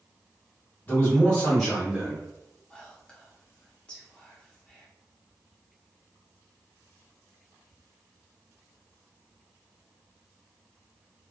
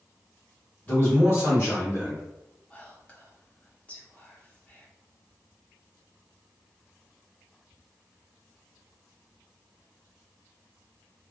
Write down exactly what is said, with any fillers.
There was more sunshine then. Welcome to our fair.